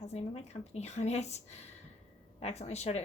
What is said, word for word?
has the name of my company on it. I accidentally showed it